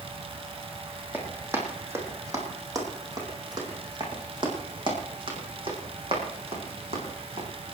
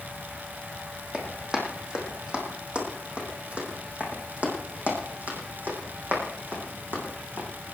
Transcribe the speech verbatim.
(no speech)